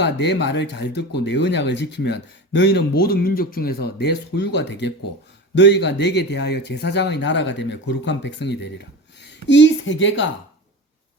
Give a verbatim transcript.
내 말을 잘 듣고 내 언약을 지키면 너희는 모든 민족 중에서 내 소유가 되겠고 너희가 내게 대하여 제사장의 나라가 되며 거룩한 백성이 되리라. 이 세 개가